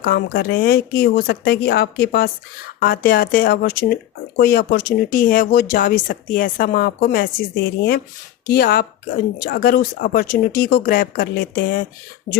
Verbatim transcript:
काम कर रहे हैं कि हो सकता है कि आपके पास आते आते अपॉर्चुनिटी कोई अपॉर्चुनिटी है वो जा भी सकती है। ऐसा माँ आपको मैसेज दे रही हैं कि आप अगर उस अपॉर्चुनिटी को ग्रैब कर लेते हैं जो